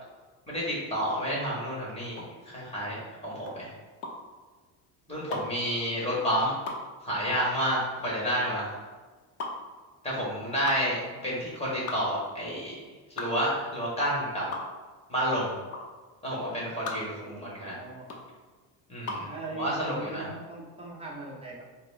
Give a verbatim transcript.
ไม่ได้ติดต่อไม่ได้ทำนู่นทำนี่คล้ายๆของผมไงรุ่นผมมีรถบัมป์หายากมากกว่าจะได้มาแต่ผมได้เป็นที่คนติดต่อไอ้รั้วรั้วกั้นกับบ้านลมแล้วผมก็เป็นคนยืนคุมคนกันอืมว่าสนุกอยู่นะต้องทำมือใจ